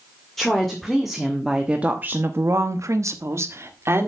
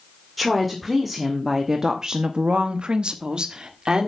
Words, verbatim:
try to please him by the adoption of wrong principles and